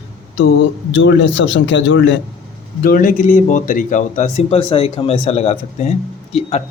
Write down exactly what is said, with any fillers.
तो जोड़ लें, सब संख्या जोड़ लें। जोड़ने के लिए बहुत तरीका होता है, सिंपल सा एक हम ऐसा लगा सकते हैं कि